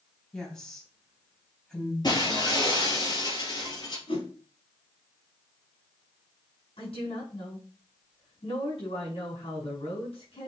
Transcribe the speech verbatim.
Yes. And I do not know, nor do I know how the roads can